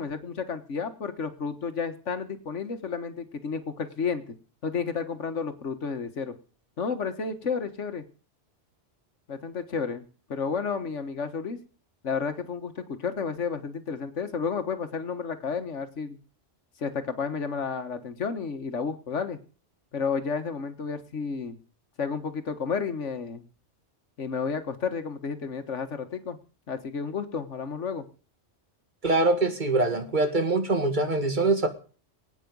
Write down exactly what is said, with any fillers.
comenzar con mucha cantidad porque los productos ya están disponibles, solamente que tiene que buscar clientes. No tiene que estar comprando los productos desde cero. No, me parece chévere, chévere. Bastante chévere. Pero bueno, mi amigazo Luis, la verdad que fue un gusto escucharte, me parece bastante interesante eso. Luego me puede pasar el nombre de la academia, a ver si, si hasta capaz me llama la, la atención y, y la busco, dale. Pero ya en este momento voy a ver si, si hago un poquito de comer y me, y me voy a acostar, ya como te dije, terminé de trabajar hace ratico. Así que un gusto, hablamos luego. Claro que sí, Brian. Cuídate mucho, muchas bendiciones.